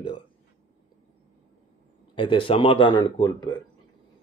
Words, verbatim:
అయితే సమాధానాన్ని కోల్పోయారు.